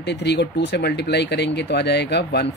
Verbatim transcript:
three को to से multiply करेंगे तो आ जाएगा वन